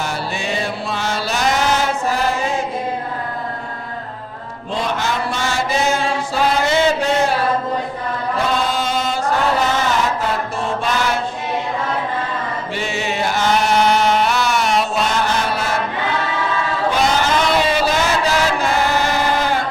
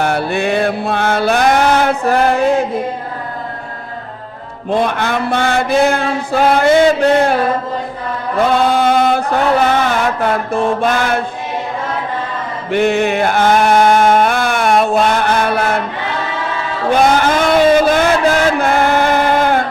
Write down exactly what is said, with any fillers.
Salim ala sayyidina Muhammadin sahibil salatan tubashirana biha wa alan wa auladana